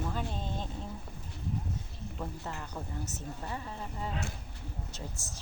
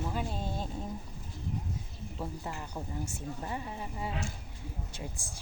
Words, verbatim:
Morning! Punta ako ng simbahan. Church